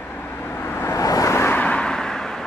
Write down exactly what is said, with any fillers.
(no speech)